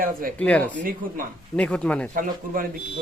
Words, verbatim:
clear আছে নিখুঁত মান নিখুঁত মানের সামনে কুরবানি বিক্রি